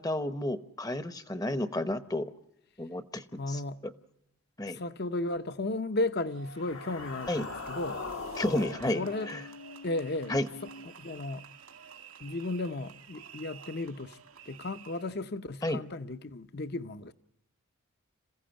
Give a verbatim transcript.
方をもう変えるしかないのかなと思っています。あの、はい。先ほど言われたホームベーカリーにすごい興味があるんではい。すけど、興味、はい。これ、ええ、ええ、はい。そ、あの、自分でもやってみるとして、かん、私がするとしてはい。簡単にできる、できるものです。